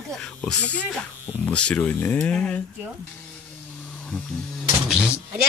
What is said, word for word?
面白いね。